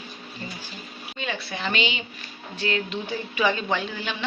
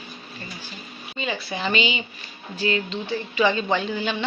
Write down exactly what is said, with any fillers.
ঠিক আছে কি লাগছে আমি যে দুধ একটু আগে বয়েল দিলাম না